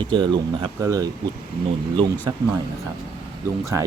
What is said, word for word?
ไม่เจอลุงนะครับก็เลยอุดหนุนลุงสักหน่อยนะครับลุงขาย